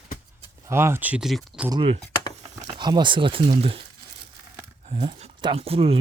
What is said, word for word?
아, 쥐들이 꿀을, 하마스 같은 놈들, 에? 땅굴을